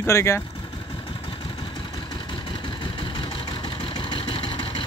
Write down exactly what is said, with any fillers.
करे क्या